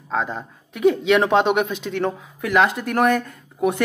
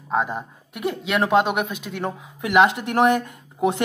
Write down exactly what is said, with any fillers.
आधा। ठीक है, ये अनुपात हो गए फर्स्ट तीनों। फिर लास्ट तीनों है कोसेक